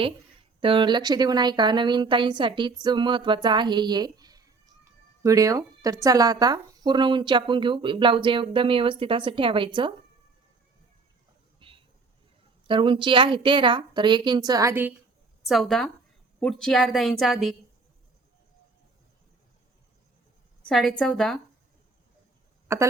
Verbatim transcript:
तर लक्ष देऊन ऐका, नवीन ताईंसाठीच महत्त्वाचा आहे हे व्हिडिओ। तर चला आता पूर्ण उंची आपण घेऊ। ब्लाऊज एकदम व्यवस्थित असं ठेवायचं। तर उंची आहे तेरा, तर एक इंच अधिक चौदा, पुढची अर्धा इंच अधिक साडे चौदा। आता